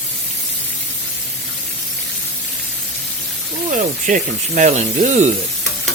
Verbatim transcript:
Ooh, old chicken smelling good.